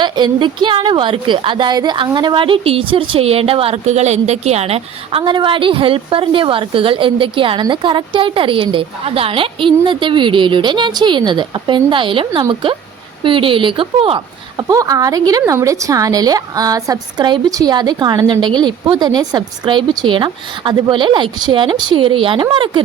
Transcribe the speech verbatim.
എന്തൊക്കെയാണ് വർക്ക്, അതായത് അംഗനവാടി ടീച്ചർ ചെയ്യേണ്ട വർക്കുകൾ എന്തൊക്കെയാണ്, അംഗനവാടി ഹെൽപ്പറിൻ്റെ വർക്കുകൾ എന്തൊക്കെയാണെന്ന് കറക്റ്റായിട്ട് അറിയണ്ടേ? അതാണ് ഇന്നത്തെ വീഡിയോയിലൂടെ ഞാൻ ചെയ്യുന്നത്. അപ്പോൾ എന്തായാലും നമുക്ക് വീഡിയോയിലേക്ക് പോവാം. അപ്പോൾ ആരെങ്കിലും നമ്മുടെ ചാനൽ സബ്സ്ക്രൈബ് ചെയ്യാതെ കാണുന്നുണ്ടെങ്കിൽ ഇപ്പോൾ തന്നെ സബ്സ്ക്രൈബ് ചെയ്യണം. അതുപോലെ ലൈക്ക് ചെയ്യാനും ഷെയർ ചെയ്യാനും മറക്കരുത്.